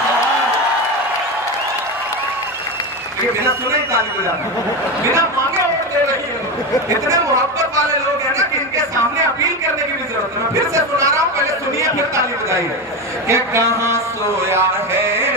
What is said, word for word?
ये बिना सुने ही ताली बजाना, बिना मांगे वोट दे रही है। इतने मोहब्बत वाले लोग हैं ना कि इनके सामने अपील करने की भी जरूरत है। मैं फिर से सुना रहा हूँ, पहले सुनिए फिर ताली बजाइए। कि कहाँ सोया है